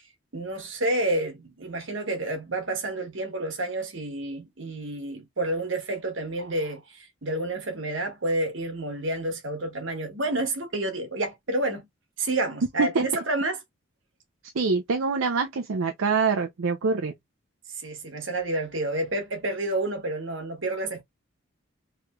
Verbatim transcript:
No sé, imagino que eh, va pasando el tiempo, los años y, y por algún defecto también de, de alguna enfermedad puede ir moldeándose a otro tamaño. Bueno, es lo que yo digo, ya, pero bueno, sigamos. Ah, ¿tienes otra más? Sí, tengo una más que se me acaba de, re- de ocurrir. Sí, sí, me suena divertido. He, pe- he perdido uno, pero no, no pierdo las